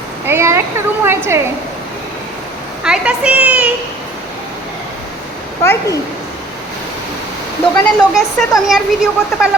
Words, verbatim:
এই আর একটা রুম হয়েছে, আইতাছি। কয় কি দোকানে লোক এসছে তো আমি আর ভিডিও করতে পারলাম